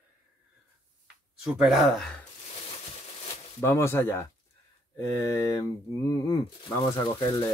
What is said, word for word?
superada. Vamos allá. Eh, mm, mm, vamos a cogerle